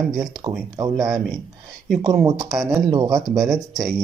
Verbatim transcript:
ديال التكوين أو عامين. يكون متقنا للغة بلد التعيين.